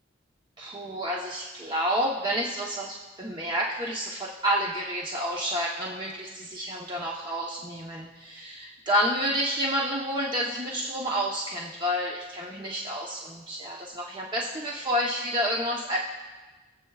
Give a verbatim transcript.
Puh, also ich glaube, wenn ich so was was bemerke, würde ich sofort alle Geräte ausschalten und möglichst die Sicherung dann auch rausnehmen. Dann würde ich jemanden holen, der sich mit Strom auskennt, weil ich kenne mich nicht aus und ja, das mache ich am besten, bevor ich wieder irgendwas ei